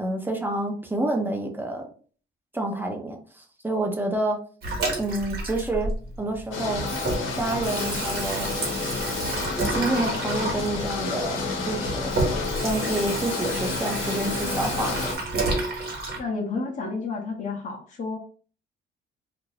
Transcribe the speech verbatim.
嗯非常平稳的一个状态里面。所以我觉得，嗯，即使很多时候家人还有很亲近的朋友给你这样的支持，但是自己也是需要时间去消化的。那你朋友讲那句话他比较好，说